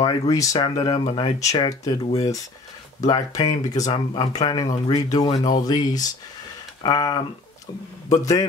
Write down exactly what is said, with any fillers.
I re-sanded them and I checked it with black paint because I'm, I'm planning on redoing all these. Um, but then